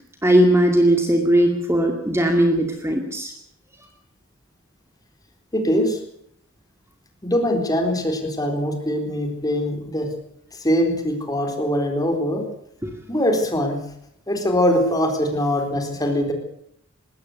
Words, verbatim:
I imagine it's a great for jamming with friends. It is, though my jamming sessions are mostly me playing the same three chords over and over, but it's fun. It's about the process, not necessarily the